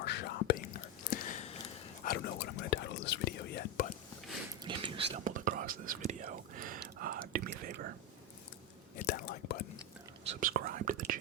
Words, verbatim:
or shopping, or I don't know what I'm going to title this video yet, but if you stumbled across this video, uh, do me a favor, hit that like button, subscribe to the channel.